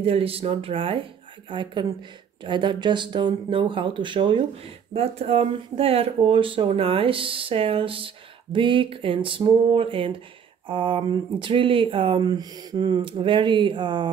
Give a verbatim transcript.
needle is not dry. I, I can I just don't know how to show you, but um, they are also nice cells, big and small, and um, it's really um, very uh,